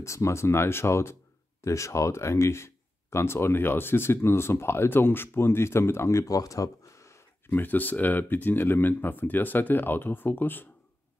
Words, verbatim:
jetzt mal so reinschaut, der schaut eigentlich ganz ordentlich aus. Hier sieht man so ein paar Alterungsspuren, die ich damit angebracht habe. Ich möchte das äh, Bedienelement mal von der Seite, Autofokus,